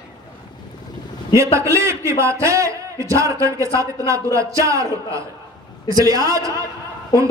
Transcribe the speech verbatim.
ये तकलीफ की बात है कि झारखंड के साथ इतना दुराचार होता है। इसलिए आज उन